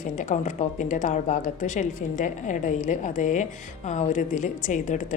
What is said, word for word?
ഷെൽഫിൻ്റെ counter ടോപ്പിൻ്റെ താഴ്ഭാഗത്ത് ഷെൽഫിൻ്റെ ഇടയിൽ അതേ ആ ഒരു ഇതിൽ ചെയ്തെടുത്തിട്ടുണ്ട്.